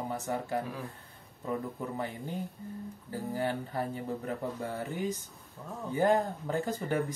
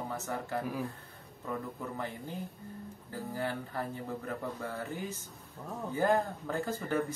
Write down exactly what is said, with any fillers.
memasarkan hmm. produk kurma ini dengan hanya beberapa baris, wow. ya mereka sudah bisa